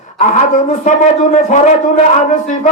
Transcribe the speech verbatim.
আহাদুন সামাদুন ফরাদুন আনসিফা